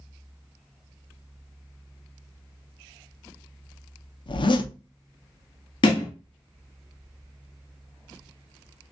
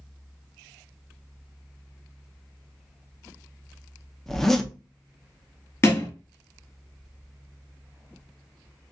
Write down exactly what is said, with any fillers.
(no speech)